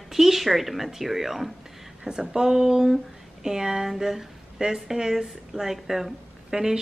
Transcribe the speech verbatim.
t-shirt material. Has a bowl, and this is like the finished